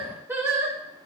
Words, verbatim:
(no speech)